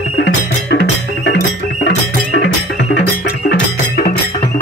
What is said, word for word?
(no speech)